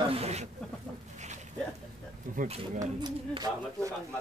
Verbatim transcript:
Mudah.